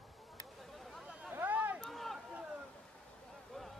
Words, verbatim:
Hey!